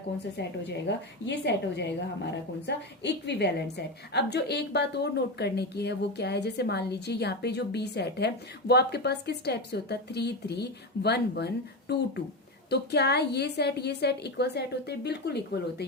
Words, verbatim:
कौन सा सेट हो जाएगा, ये सेट हो जाएगा हमारा कौन सा, इक्विवेलेंट सेट। अब जो एक बात और नोट करने की है वो क्या है, जैसे मान लीजिए यहाँ पे जो बी सेट है वो आपके पास किस टाइप से होता है, three three one one two to. तो क्या ये सेट ये सेट इक्वल सेट होते हैं, बिल्कुल इक्वल होते हैं।